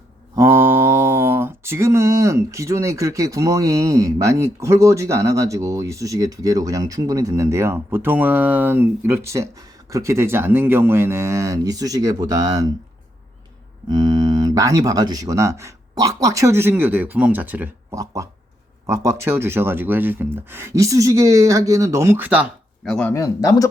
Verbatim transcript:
어 지금은 기존에 그렇게 구멍이 많이 헐거워지가 않아 가지고 이쑤시개 두 개로 그냥 충분히 듣는데요. 보통은 이렇게 그렇게 되지 않는 경우에는 이쑤시개보단 음 많이 박아 주시거나 꽉꽉 채워 주시는 게 돼요. 구멍 자체를 꽉꽉 꽉꽉 채워 주셔 가지고 해주십니다. 이쑤시개 하기에는 너무 크다 라고 하면 나무젓